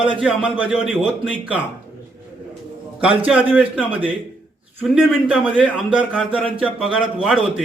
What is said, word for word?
अहवालाची अंमलबजावणी होत नाही का? कालच्या अधिवेशनामध्ये शून्य मिनिटांमध्ये आमदार खासदारांच्या पगारात वाढ होते.